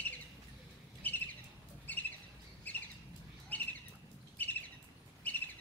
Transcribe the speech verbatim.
(no speech)